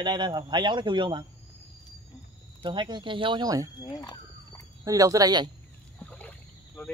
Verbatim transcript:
Đây đây phải giấu nó kêu vô mà. Tôi thấy cái cái dấu ở trong này. Nó đi đâu tới đây vậy?